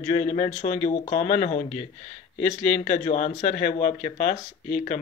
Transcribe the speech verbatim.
जो एलिमेंट्स होंगे वो कॉमन होंगे, इसलिए इनका जो आंसर है वो आपके पास ए